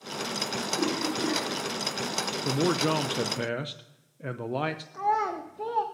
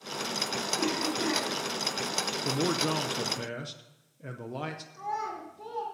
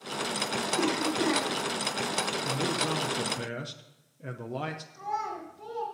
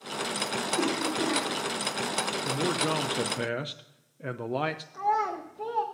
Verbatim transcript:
The more jumps had passed, and the lights